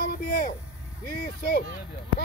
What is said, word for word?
Biel. Isso.